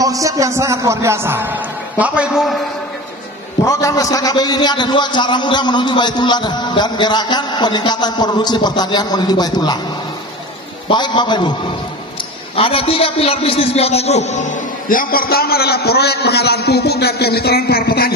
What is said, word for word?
konsep yang sangat luar biasa. Bapak Ibu, program S K K B ini ada dua cara mudah menuju Baitullah dan gerakan peningkatan produksi pertanian menuju Baitullah. Baik Bapak Ibu, ada tiga pilar bisnis Biota Group. Yang pertama adalah proyek pengadaan pupuk dan kemitraan para petani.